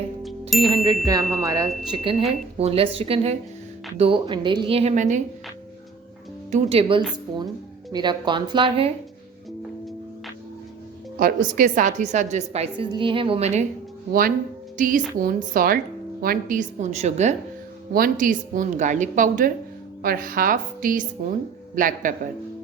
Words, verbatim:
तीन सौ ग्राम हमारा चिकन है, बोनलेस चिकन है। दो अंडे लिए हैं मैंने। टू टेबल स्पून मेरा कॉर्नफ्लावर है और उसके साथ ही साथ जो स्पाइसेस लिए हैं वो मैंने one teaspoon salt, one teaspoon sugar, one teaspoon garlic powder और half tea spoon black pepper